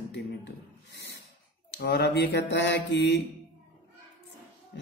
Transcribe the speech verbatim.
Centimetre. और अब ये कहता है कि